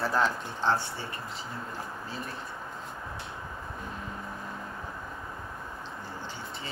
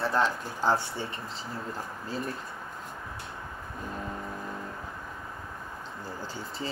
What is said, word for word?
Ja, daar klinkt aansteken. Misschien hebben we dat nog meer licht. Nee, wat heeft hij?